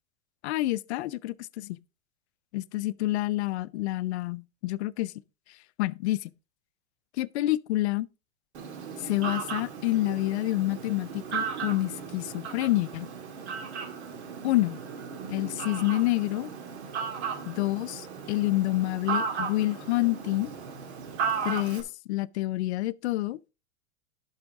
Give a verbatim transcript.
Ahí está, yo creo que esta sí. Esta sí tú la, la, la, la, yo creo que sí. Bueno, dice, ¿qué película se basa en la vida de un matemático con esquizofrenia? Uno, El Cisne Negro. Dos, El indomable Will Hunting. Tres, La teoría de todo.